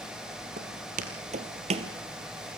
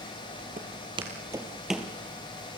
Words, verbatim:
(no speech)